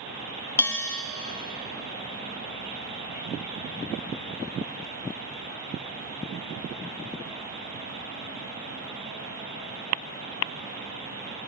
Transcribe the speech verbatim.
(no speech)